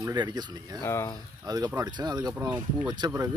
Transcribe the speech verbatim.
முன்னாடி அடிக்க சொன்னீங்க. அதுக்கப்புறம் அடித்தேன். அதுக்கப்புறம் பூ வச்ச பிறகு